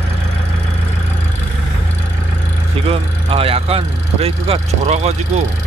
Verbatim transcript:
지금 아 약간 브레이크가 졸아가지고